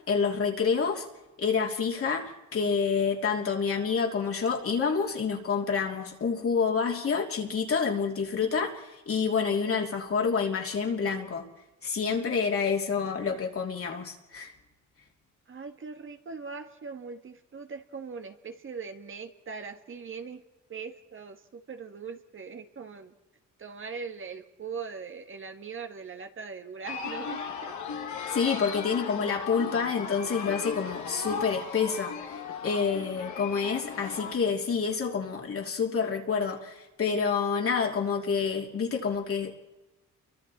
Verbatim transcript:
En los recreos era fija que tanto mi amiga como yo íbamos y nos compramos un jugo Bagio chiquito de multifruta y bueno, y un alfajor Guaymallén blanco. Siempre era eso lo que comíamos. Ay, qué rico el Baggio, multifruta, es como una especie de néctar, así bien espeso, súper dulce, es como tomar el, el jugo de, el almíbar de la lata de durazno. Sí, porque tiene como la pulpa, entonces lo hace como súper espeso, eh, como es. Así que sí, eso como lo súper recuerdo. Pero nada, como que, viste, como que